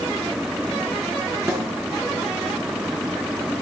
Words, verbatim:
(no speech)